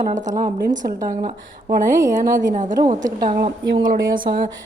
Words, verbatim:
நடத்தலாம் அப்படின்னு சொல்லிட்டாங்களாம். உடனே ஏனாதிநாதரும் ஒத்துக்கிட்டாங்களாம். இவங்களுடைய ச